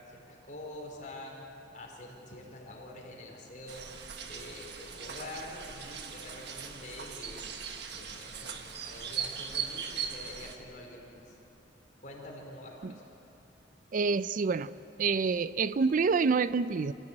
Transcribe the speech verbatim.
ciertas cosas, hacer ciertas labores en el aseo del hogar, y realmente que debería hacerlo alguien más. Cuéntame cómo va con eso. Eh, sí, bueno, eh, he cumplido y no he cumplido.